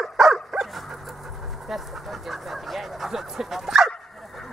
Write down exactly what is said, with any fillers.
Tästä oikein päätin jäi.